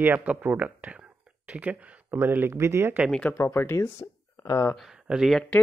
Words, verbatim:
ये आपका प्रोडक्ट है, ठीक है। तो मैंने लिख भी दिया केमिकल प्रॉपर्टीज रिएक्टेड